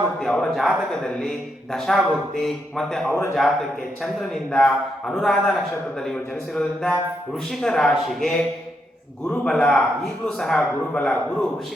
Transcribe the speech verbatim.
ದಶಾಭುಕ್ತಿ ಅವರ ಜಾತಕದಲ್ಲಿ ದಶಾಭುಕ್ತಿ ಮತ್ತೆ ಅವರ ಜಾತಕಕ್ಕೆ ಚಂದ್ರನಿಂದ ಅನುರಾಧ ನಕ್ಷತ್ರದಲ್ಲಿ ಇವರು ಜನಿಸಿರೋದ್ರಿಂದ ವೃಶ್ಚಿಕ ರಾಶಿಗೆ ಗುರುಬಲ, ಈಗಲೂ ಸಹ ಗುರುಬಲ, ಗುರು ವೃಶ್ಚಿಕ